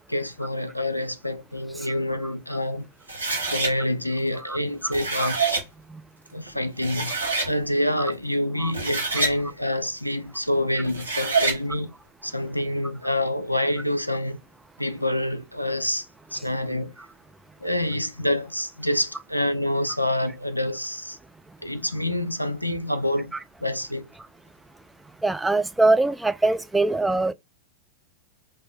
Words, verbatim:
case for uh, respecting human uh, biology instead of fighting. Uh, Jaya, you we explain uh, sleep so well, but tell me something. Uh, why do some people uh, s- snare? Uh, is that just uh, nose or does it mean something about the sleep? Yeah, uh, snoring happens when uh,